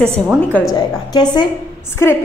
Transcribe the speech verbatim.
से वो निकल जाएगा। कैसे? स्क्रैपिंग